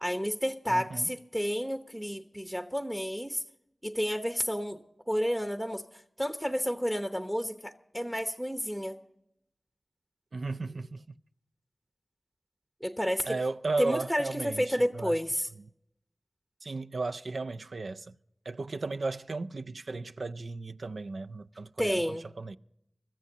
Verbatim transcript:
Aí Mister Taxi Uhum. tem o clipe japonês e tem a versão coreana da música. Tanto que a versão coreana da música é mais ruinzinha. E parece que É, eu, tem eu muito cara de que foi feita realmente, eu acho que depois. foi. Sim, eu acho que realmente foi essa. É porque também eu acho que tem um clipe diferente pra Genie também, né? no- Tanto coreano quanto Tem. japonês.